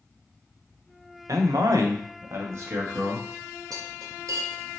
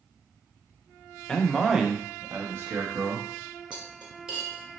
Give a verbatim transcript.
"And mine," added the Scarecrow.